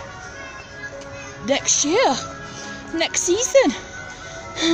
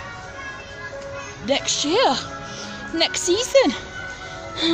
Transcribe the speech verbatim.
next year, next season.